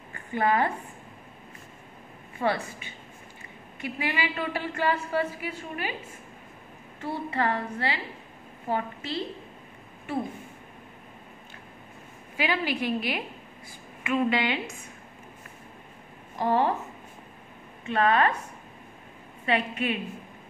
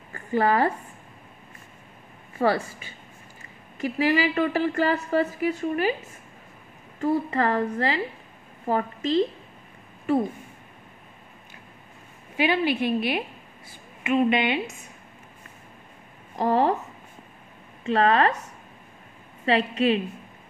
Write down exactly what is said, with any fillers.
Class first. कितने हैं total class first के students? Two thousand forty two. फिर हम लिखेंगे स्टूडेंट्स ऑफ क्लास सेकेंड।